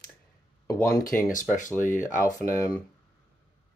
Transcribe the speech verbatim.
one king, especially Alphanum,